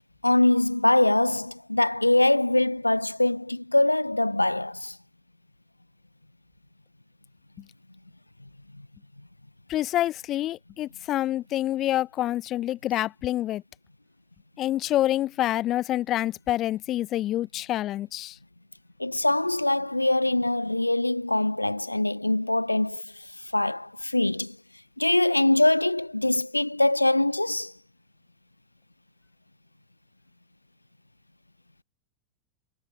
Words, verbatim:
on is biased, the A I will perpendicular the bias. Precisely, it's something we are constantly grappling with. Ensuring fairness and transparency is a huge challenge. It sounds like we are in a really complex and important fi- field. Do you enjoy it despite the challenges?